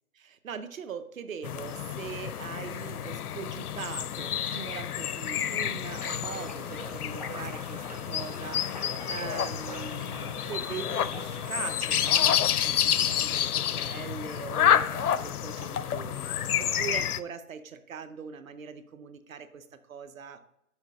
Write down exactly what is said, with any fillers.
No, dicevo chiedevo se hai esplicitato, mettiamola così, un modo per comunicare questa cosa, ehm, che veda efficace, no, nei confronti di tutte le tue sorelle o dei tuoi genitori, oppure ancora stai cercando una maniera di comunicare questa cosa